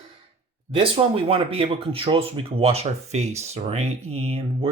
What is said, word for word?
This one we want to be able to control so we can wash our face, right? And we're